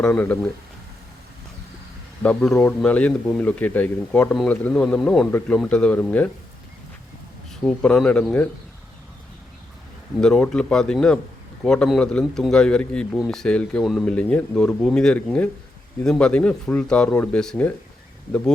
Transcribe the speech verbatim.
இடம்ங்க. Double road மேலேயே இந்த பூமி லொக்கேட் ஆகிக்குதுங்க. கோட்டமங்கலத்துலேருந்து வந்தோம்னா ஒன்றரை கிலோமீட்டர் தான் வருங்க. சூப்பரான இடம்ங்க. இந்த ரோட்டில் பார்த்தீங்கன்னா கோட்டமங்கலத்துலேருந்து துங்காய் வரைக்கும் பூமி சேலுக்கே ஒன்றும் இல்லைங்க. இந்த ஒரு பூமி தான் இருக்குங்க. இதுவும் பார்த்தீங்கன்னா ஃபுல் தார் ரோடு பேஸுங்க. இந்த பூ